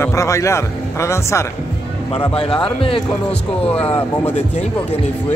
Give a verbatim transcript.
Para bailar, para danzar. Para bailar me conozco a Bomba de Tiempo, que me fue